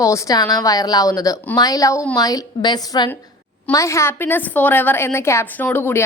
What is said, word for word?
പോസ്റ്റാണ് വൈറലാവുന്നത്. My love my best friend my happiness for ever എന്ന ക്യാപ്ഷനോട് കൂടിയാണ്